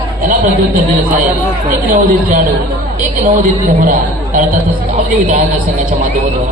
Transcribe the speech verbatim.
त्याला प्रत्युत्तर दिलं साहेब. एक नवोदित खेळाडू एक नवोदित मोहरा अर्थातच नामदेव विधायक संघाच्या माध्यमातून